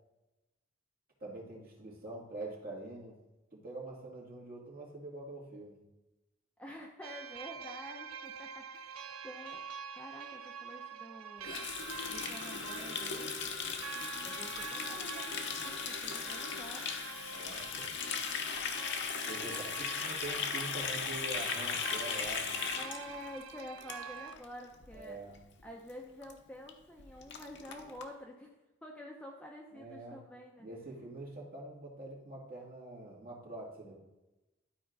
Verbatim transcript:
Também tem destruição, prédio caindo. Tu pega uma cena de um de outro, não vai saber qual que é o filme. É verdade. Tem... Caraca, você falou isso do... É, isso eu ia falar dele agora, porque é. Às vezes eu penso em um, mas é o outro, porque eles são parecidos é. também, né? E esse filme eles tentaram botar ele com uma perna, uma prótese, né?